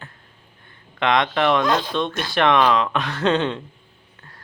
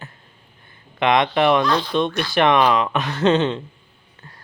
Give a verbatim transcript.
காக்கா வந்து தூக்குச்சான்.